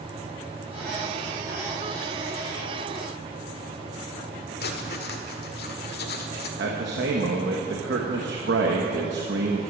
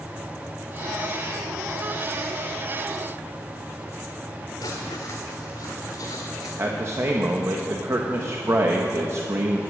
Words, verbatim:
At the same moment, the curtain is sprayed and screamed